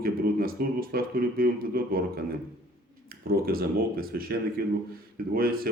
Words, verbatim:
беруть на службу, слав, хто любив недоторканим. Пророки замовкли, священники відводяться